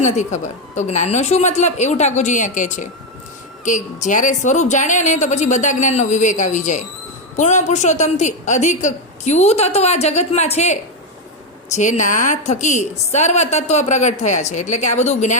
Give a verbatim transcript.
નથી ખબર. તો જ્ઞાનનો શું મતલબ? એવું ઠાકોરજી અહીંયા કહે છે કે જ્યારે સ્વરૂપ જાણ્યા ને તો પછી બધા જ્ઞાનનો વિવેક આવી જાય. પૂર્ણ પુરુષોત્તમથી અધિક ક્યું તત્વ આ જગતમાં છે જેના થકી સર્વ તત્વ પ્રગટ થયા છે? એટલે કે આ બધું જ્ઞાન